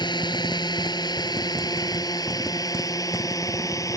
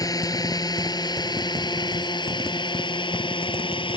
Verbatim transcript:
(no speech)